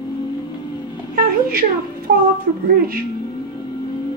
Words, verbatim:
Yeah, he should have to fall off the bridge.